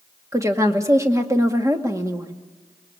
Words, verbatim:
Could your conversation have been overheard by anyone?